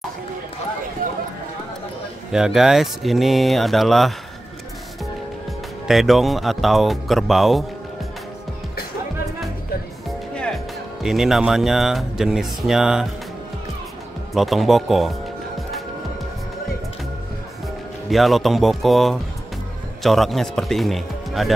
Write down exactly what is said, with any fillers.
Ya guys, ini adalah tedong atau kerbau. Ini namanya jenisnya lotong boko. Dia lotong boko coraknya seperti ini. Ada